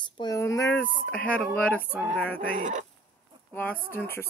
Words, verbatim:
spoil. And there's a head of lettuce over there. They lost interest